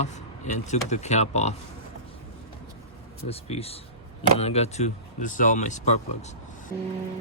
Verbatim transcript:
and took the cap off this piece, and I got to, this is all my spark plugs.